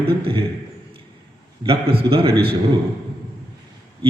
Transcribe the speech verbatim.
ಅಂತ ಹೇಳಿ ಡಾಕ್ಟರ್ ಸುಧಾ ರಮೇಶ್ ಅವರು